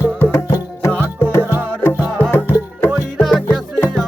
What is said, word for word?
(no speech)